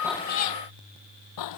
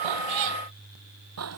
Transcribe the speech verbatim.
(no speech)